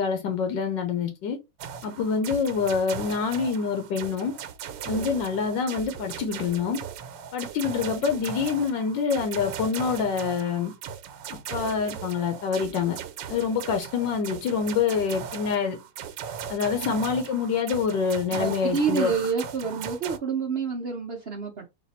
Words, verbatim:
கால சம்பவத்துல நடந்துச்சு. அப்போ வந்து வ நானும் இன்னொரு பெண்ணும் வந்து நல்லா தான் வந்து படிச்சுக்கிட்டு இருந்தோம். படிச்சுக்கிட்டு இருக்கப்போ திடீர்னு வந்து அந்த பொண்ணோட அப்பா இருப்பாங்கல்ல தவறிட்டாங்க. அது ரொம்ப கஷ்டமா இருந்துச்சு. ரொம்ப பின்ன அதாவது சமாளிக்க முடியாத ஒரு நிலைமை திடீர் ஆயிடுச்சு. இழப்பு வரும்போது குடும்பமே வந்து ரொம்ப சிரமப்படும்.